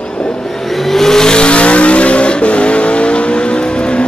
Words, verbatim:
(no speech)